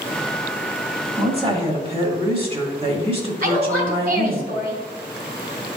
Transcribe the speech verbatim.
Once I had a pet rooster that used to perch on my knee. I don't like a fairy story.